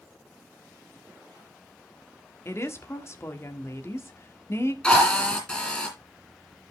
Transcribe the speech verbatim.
It is possible, young ladies. Nay...